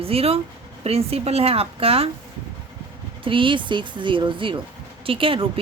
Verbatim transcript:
Zero, principal है आपका three six zero zero, ठीक है। रुपी